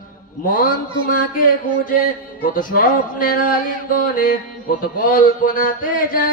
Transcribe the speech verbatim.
মন তোমাকে খুঁজে কত স্বপ্নের আলিঙ্গনে, কত কল্পনাতে যায়।